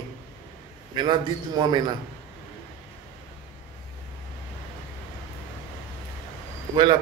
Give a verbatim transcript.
Maintenant, dites-moi maintenant. Voilà.